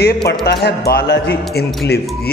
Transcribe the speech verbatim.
ये पड़ता है बालाजी इनक्लेव।